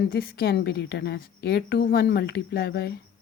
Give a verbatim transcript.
This can be written as A twenty-one multiplied by